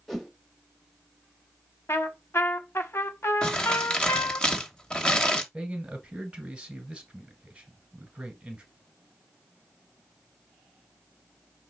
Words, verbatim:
Fagin appeared to receive this communication with great interest.